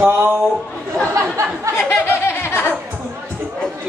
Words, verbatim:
Ciao.